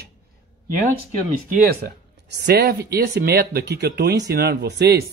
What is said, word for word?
E antes que eu me esqueça, serve esse método aqui que eu estou ensinando vocês